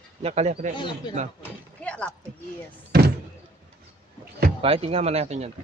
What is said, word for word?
Nhắc cái này cái này. Kia là phải. Cái tiếng Nga mà này tình nhận.